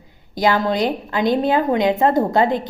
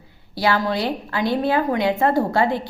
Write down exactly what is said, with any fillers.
यामुळे अनिमिया होण्याचा धोका देखील